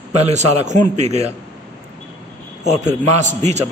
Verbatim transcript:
पहले सारा खून पी गया और फिर मांस भी चबा